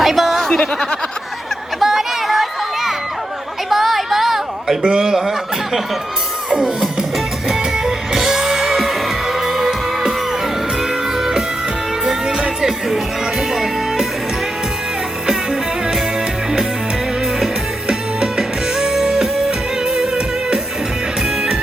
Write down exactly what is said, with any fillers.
ไอเบอร์ไอเบอร์แน่เลยตรงเนี้ยไอเบอร์ไอเบอร์ไอเบอร์เหรอฮะยังนี้ไม่เจ็บอยู่นะครับทุกคน